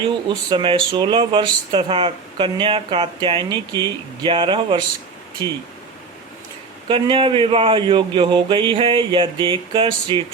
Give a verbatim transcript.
आयु उस समय सोलह वर्ष तथा कन्या कात्यायनी की ग्यारह वर्ष थी। कन्या विवाह योग्य हो गई है, यह देखकर श्री